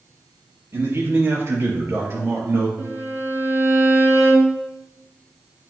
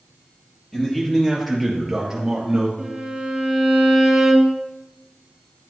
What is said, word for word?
In the evening after dinner Doctor Martineau